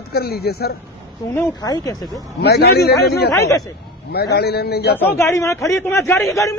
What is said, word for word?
कर लीजिए सर। तूने उठाई कैसे? मैं गाड़ी लेने नहीं जाता। मैं गाड़ी लेने नहीं जाता। गाड़ी वहाँ खड़ी है, तुम्हारी गाड़ी गाड़ी